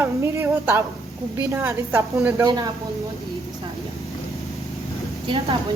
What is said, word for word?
Mili ko, tap, kubinahari, tapon na daw. Tinapon mo dito, sayang. Tinatapon